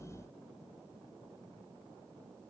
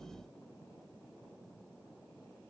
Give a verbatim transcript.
(no speech)